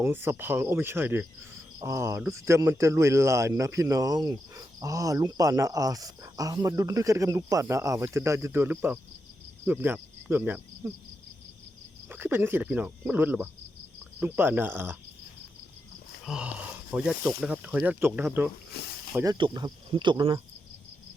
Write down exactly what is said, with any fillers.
ของสะพังโอ้ไม่ใช่ดิอ่ารู้สึกจะมันจะรวยลายนะพี่น้องอ่าลุงป่านาอาอ่ามาดูด้วยกันกับลุงป่านาอาว่าจะได้จะโดนหรือเปล่าเงียบหยาบเงียบหยาบมันคือเป็นยังไงล่ะพี่น้องมันล้วนหรือเปล่าลุงป่านาอาขออนุญาตจกนะครับขออนุญาตจกนะครับเนาะขออนุญาตจกนะครับผมจกแล้วนะ